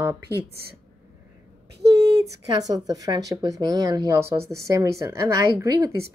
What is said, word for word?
Uh, Pete. Pete canceled the friendship with me, and he also has the same reason. And I agree with these